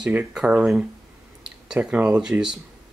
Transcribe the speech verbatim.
So you get Carling Technologies.